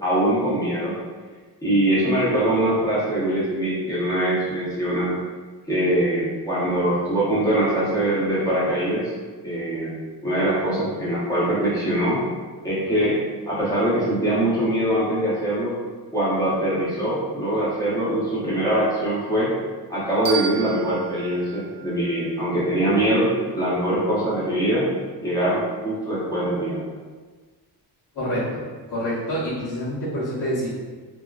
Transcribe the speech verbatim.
aún con miedo. Y eso me recuerda una frase de Will Smith que una vez menciona que cuando estuvo a punto de lanzarse del, del paracaídas, eh, una de las cosas en las cuales reflexionó es que a pesar de que sentía mucho miedo antes de hacerlo, cuando aterrizó, luego de hacerlo, su primera reacción fue, acabo de vivir la mejor experiencia de mi vida. Aunque tenía miedo, las mejores cosas de mi vida llegaron justo después del miedo. Correcto, correcto. Y precisamente por eso te decía